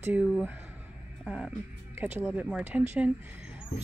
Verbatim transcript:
do um, catch a little bit more attention.